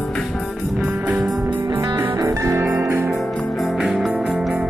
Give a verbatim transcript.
(no speech)